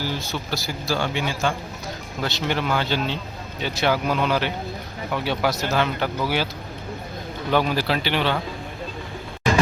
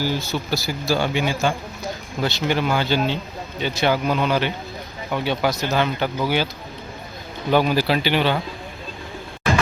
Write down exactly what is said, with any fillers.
सुप्रसिद्ध अभिनेता कश्मीर महाजनी याचे आगमन होणार आहे अवघ्या पाच ते दहा मिनिटात. बघूयात, ब्लॉगमध्ये कंटिन्यू राहा.